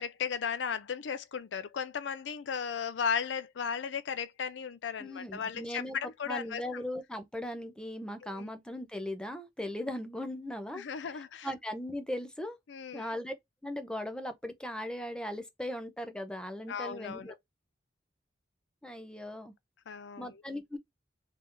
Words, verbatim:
కరెక్టే గదా! అని అర్థం చేసుకుంటారు. కొంతమంది ఇంకా వాళ్ళ వాళ్ళదే కరెక్ట్ అని ఉంటారనమాట. హ్మ్. వాళ్ళకి నేను చెప్పడం గొప్ప కూడా అనవసరం. నువ్వెవరు చెప్పడానికి మాకా హ్మ్. మాత్రం తెలీదా? తెలీదనుకుంటున్నావా? మాకన్నీ తెలుసు. హ్మ్. ఆల్రెడీ అంటే గొడవలు అప్పటికే ఆడి, ఆడి అలిసిపోయి ఉంటారు కదా! అలాంటోళ్ళు అవునవును. వినరు. అయ్యో! ఆ! మొత్తానికి